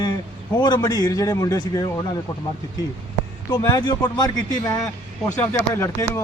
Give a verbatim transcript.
ਹੋਰ ਮੰਡੀਰ ਜਿਹੜੇ ਮੁੰਡੇ ਸੀਗੇ ਉਹਨਾਂ ਨੇ ਕੁੱਟਮਾਰ ਕੀਤੀ। तो मैं जो कुटमार की मैं उस टाइम से अपने लड़के